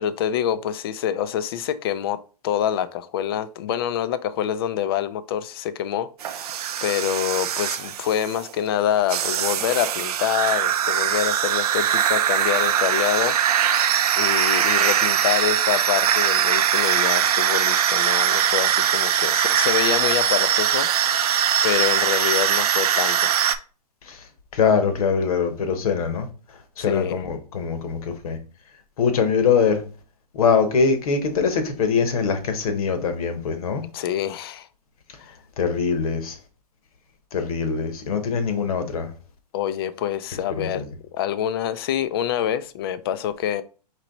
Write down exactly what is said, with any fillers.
Pero te digo, pues sí se, o sea, sí se quemó toda la cajuela. Bueno, no es la cajuela, es donde va el motor, sí se quemó. Pero pues fue más que nada pues volver a pintar, este, volver a hacer la estética, cambiar el cableado y, y repintar esa parte del vehículo y ya estuvo listo, ¿no? No fue así como que se, se veía muy aparatoso, pero en realidad no fue tanto. Claro, claro, claro, pero suena, ¿no? Suena Sí. como, como, como que fue. Pucha, mi brother. Wow, ¿qué, qué, qué tal las experiencias las que has tenido también, pues, ¿no? Sí, Terribles, terribles. Y no tienes ninguna otra oye, pues a experiencia ver, así. alguna, sí, una vez me pasó que